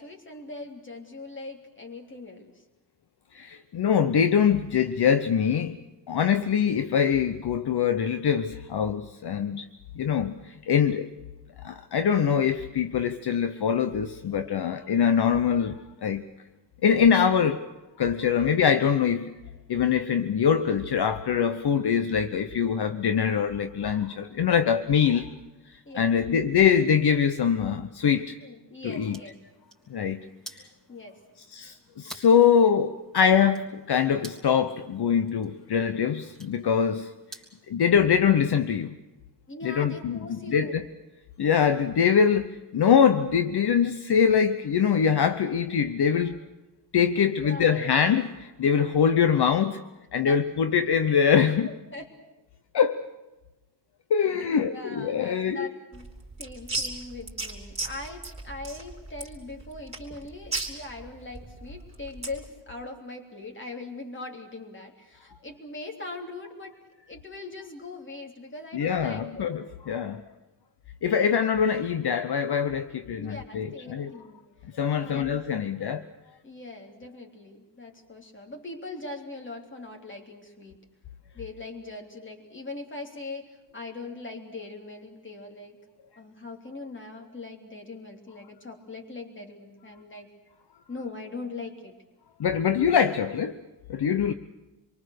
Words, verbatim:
habits and they'll judge you like anything else. No, they don't ju- judge me. Honestly, if I go to a relative's house and, you know, and I don't know if people still follow this, but uh, in a normal, like, in, in our culture, or maybe I don't know if, even if in your culture, after a food is like if you have dinner or like lunch or, you know, like a meal, and Yeah. they, they, they give you some uh, sweet Sweet. to Yes, eat, yes, right? yes. So I have kind of stopped going to relatives because they don't they don't listen to you. They Yeah, they force don't they, you. they- yeah they they will no they they didn't say like you know you have to eat it. They will take it with their Yeah. hand. They will hold your mouth and they will put it in there. Yeah, that's that's Like, same same with me. I I tell before eating only, see, I don't like sweet. Take this out of my plate. I will be not eating that. It may sound rude, but it will just go waste because I don't yeah, like of it. course, yeah. If I, if I'm not gonna eat that, why why would I keep it in my Yeah, plate, same right? thing. Someone someone And else can eat that. yes, definitely. That's for sure. But people judge me a lot for not liking sweet. They like judge, like, even if I say I don't like dairy milk, they were like, uh, how can you not like dairy milk, like a chocolate like dairy milk? I'm like, no, I don't like it. But but you like chocolate. But you do.